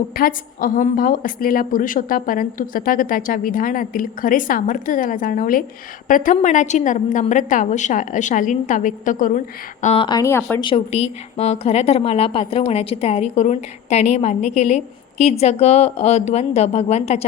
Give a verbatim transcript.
मोठाच अहंभाव असलेला पुरुष होता, परंतु तथागताच्या विधानातील खरे सामर्थ्य त्याला जाणवले. प्रथम मनाची नर नम्रता व शा शालीनता व्यक्त करून आणि आपण शेवटी खऱ्या धर्माला पात्र होण्याची तयारी करून त्याने मान्य केले की जग द्वंद्व भगवंताच्या